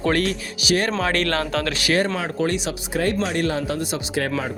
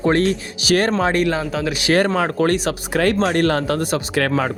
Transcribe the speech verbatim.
Share ಮಾಡಿಲ್ಲ ಅಂತಂದ್ರೆ share ಮಾಡ್ಕೊಳ್ಳಿ, ಸಬ್ಸ್ಕ್ರೈಬ್ ಮಾಡಿಲ್ಲ ಅಂತಂದ್ರೆ ಸಬ್ಸ್ಕ್ರೈಬ್ ಮಾಡ್ಕೊಳ್ಳಿ.